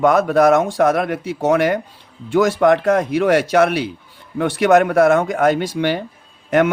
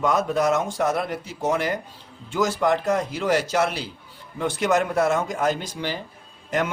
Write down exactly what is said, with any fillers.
बात बता रहा हूँ साधारण व्यक्ति कौन है। जो इस पार्ट का हीरो है चार्ली, मैं उसके बारे में बता रहा हूँ कि आई मिस में